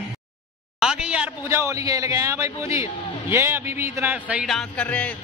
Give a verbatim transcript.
आ गई यार पूजा होली खेल गए हैं भाई पूजी, ये अभी भी इतना सही डांस कर रहे हैं।